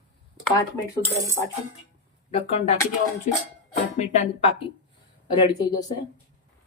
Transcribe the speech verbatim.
પાંચ મિનિટ સુધી આને પાછું ઢક્કણ ઢાંકી દેવાનું છે. પાંચ મિનિટના અંદર પાકી રેડી થઈ જશે.